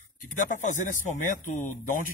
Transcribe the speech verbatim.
O que, que dá para fazer nesse momento, de onde